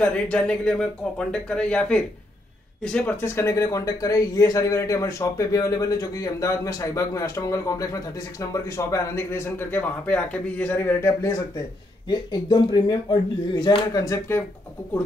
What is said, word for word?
Rate जानने के लिए हमें कांटेक्ट करें या फिर इसे परचेस करने के लिए कांटेक्ट करें। ये सारी वैरायटी हमारी शॉप पे भी अवेलेबल है, जो कि अहमदाबाद में शाहीबाग में अष्टमंगल कॉम्प्लेक्स में छत्तीस नंबर की शॉप है आनंदी क्रिएशन करके, वहाँ पे आके भी ये सारी वैरायटी आप ले सकते हैं। ये एकदम प्रीमियम और डिजाइनर कंसेप्ट के